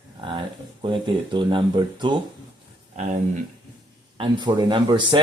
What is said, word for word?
uh, connected to number two, and and for the number seven,